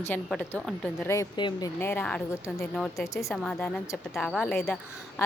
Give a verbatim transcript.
Tension పడుతూ ఉంటుంది. రేపు ఏం డిన్నర్ అడుగుతుంది. నోరు తెచ్చి సమాధానం చెప్తావా లేదా